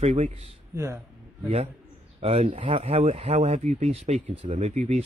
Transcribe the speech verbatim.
Three weeks? Yeah. Yeah. And how how how have you been speaking to them? Have you been